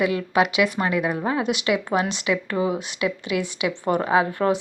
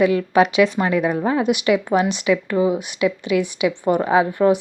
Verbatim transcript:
ಅಲ್ಲಿ ಪರ್ಚೇಸ್ ಮಾಡಿದ್ರಲ್ವ ಅದು step one step to step three step four ಅದು